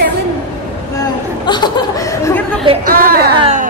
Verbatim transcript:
Mungkin ke B A.